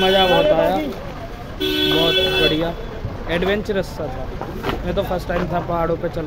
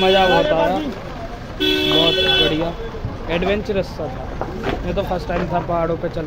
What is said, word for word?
मज़ा बहुत आया, बहुत बढ़िया एडवेंचरस सा था। मैं तो फर्स्ट टाइम था पहाड़ों पे चल